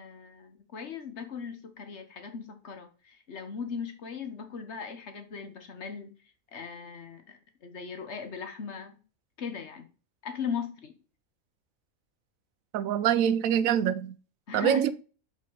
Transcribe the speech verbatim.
كويس باكل سكريات، حاجات مسكرة. لو مودي مش كويس باكل بقى اي حاجات زي البشاميل، آه زي رقاق بلحمة كده يعني، اكل مصري. طب والله حاجة جامدة. طب انت